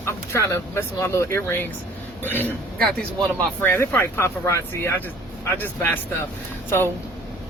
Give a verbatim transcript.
I'm trying to mess with my little earrings. Got these one of my friends. They're probably paparazzi. I just I just buy stuff. So